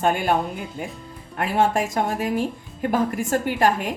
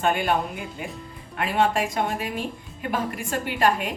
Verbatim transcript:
मसाले लावून घेतलेत आणि मग आता याच्यामध्ये मी हे भाकरीचं पीठ आहे